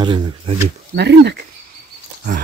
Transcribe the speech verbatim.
Marrinnak, legyünk. Marrinnak?